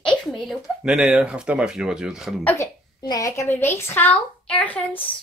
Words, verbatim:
Even meelopen? Nee, nee, ga vertel maar even wat je gaat doen. Oké, okay. Nee, ik heb een weegschaal ergens